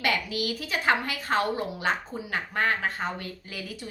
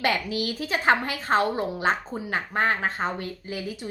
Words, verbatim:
แบบนี้ที่จะทำให้เขาหลงรักคุณหนักมากนะคะเลดี้จู